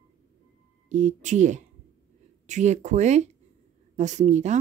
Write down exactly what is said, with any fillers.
이 뒤에 뒤에 코에 넣습니다.